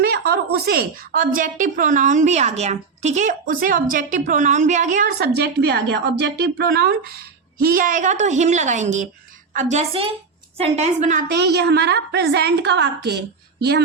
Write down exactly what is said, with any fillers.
में और उसे ऑब्जेक्टिव प्रोनाउन भी आ गया, ठीक है, उसे ऑब्जेक्टिव प्रोनाउन भी आ गया और सब्जेक्ट भी आ गया। ऑब्जेक्टिव प्रोनाउन ही आएगा तो हिम लगाएंगे। अब जैसे सेंटेंस बनाते हैं, ये हमारा प्रेजेंट का वाक्य है, ये